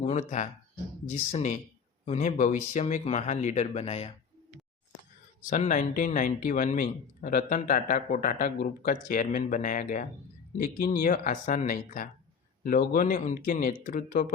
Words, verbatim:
गुण था जिसने उन्हें भविष्य में एक महान लीडर बनाया। सन नाइनटीन नाइंटी वन में रतन टाटा को टाटा ग्रुप का चेयरमैन बनाया गया, लेकिन यह आसान नहीं था। लोगों ने उनके नेतृत्व पर